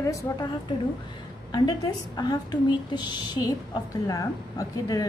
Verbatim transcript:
this, what I have to do, under this I have to make the shape of the lamp. Okay, the